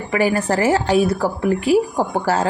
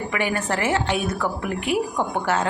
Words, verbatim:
ఎప్పుడైనా సరే ఐదు కప్పులకి కప్పు కారం